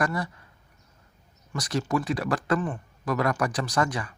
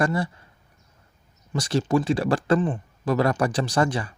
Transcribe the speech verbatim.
merasakannya meskipun tidak bertemu beberapa jam saja.